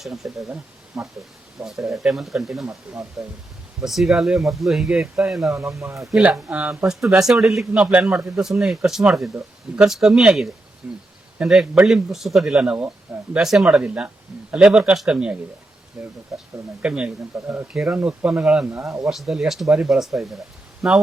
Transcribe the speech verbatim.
ಕ್ಷೇತ್ರ ಮಾಡ್ತೇವೆ ಟೈಮ್ ಅಂತ ಕಂಟಿನ್ಯೂ ಮಾಡ್ತೀವಿ ಮಾಡ್ತಾ ಇದ್ದೀವಿ. ಬಸ್ಸಿಗಾಲುವೆ ಮೊದಲು ಹೀಗೆ ಇತ್ತಾ ಏನೋ ನಮ್ಮ ಇಲ್ಲ ಫಸ್ಟ್ ಬ್ಯಾಸೆ ಹೊಡಿಲಿಕ್ಕೆ ನಾವು ಪ್ಲಾನ್ ಮಾಡ್ತಿದ್ದು, ಸುಮ್ಮನೆ ಖರ್ಚು ಮಾಡ್ತಿದ್ದು. ಖರ್ಚು ಕಮ್ಮಿ ಆಗಿದೆ ಅಂದ್ರೆ ಬಳ್ಳಿ ಸುತ್ತದಿಲ್ಲ, ನಾವು ಬ್ಯಾಸೆ ಮಾಡೋದಿಲ್ಲ, ಲೇಬರ್ ಕಾಸ್ಟ್ ಕಮ್ಮಿ ಆಗಿದೆ. ಲೇಬರ್ ಕಾಸ್ಟ್ ಕಮ್ಮಿ ಆಗಿದೆ. ಕೇರನ್ ಉತ್ಪನ್ನಗಳನ್ನ ವರ್ಷದಲ್ಲಿ ಎಷ್ಟು ಬಾರಿ ಬಳಸ್ತಾ ಇದ್ದಾರೆ?